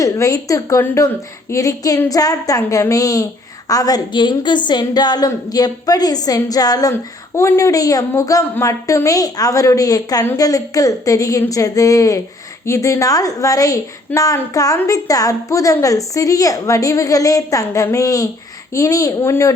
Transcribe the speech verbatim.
வைத்து கொண்டும் இருக்கின்றார் தங்கமே. அவர் எங்கு சென்றாலும் எப்படி சென்றாலும் உன்னுடைய முகம் மட்டுமே அவருடைய கண்களுக்கு தெரிகின்றது. இது நாள் வரை நான் காண்பித்த அற்புதங்கள் சிறிய வடிவுகளே தங்கமே. இனி உன்னுடைய